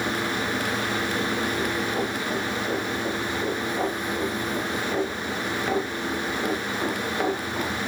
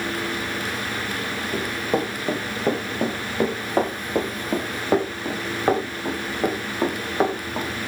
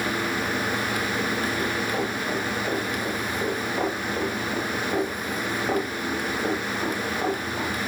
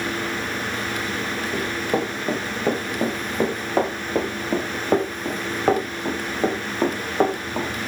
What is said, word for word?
(no speech)